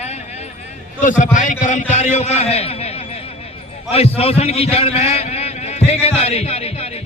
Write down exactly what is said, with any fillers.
तो सफाई कर्मचारियों का है और शोषण की जड़ में ठेकेदारी।